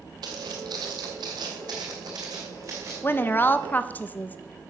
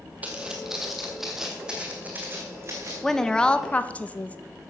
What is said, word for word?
Women are all prophetesses.